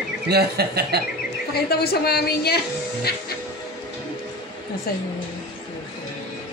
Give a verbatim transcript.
Pakita mo sa mami niya. Nasaan yun?